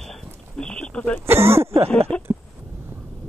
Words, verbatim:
Did you just put that?